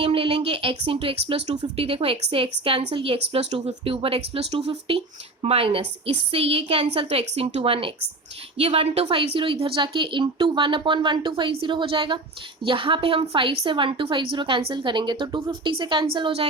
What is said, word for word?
हम ले लेंगे x into x plus two fifty, देखो x से x कैंसिल, ये x प्लस टू फिफ्टी ऊपर x plus two fifty minus इससे ये कैंसिल तो x इंटू वन एक्स, ये वन टू फाइव जीरो इधर जाके into one upon one two five zero हो जाएगा। यहाँ पे हम फाइव से one two five zero cancel करेंगे तो टू फिफ्टी से कैंसिल हो जाएगा।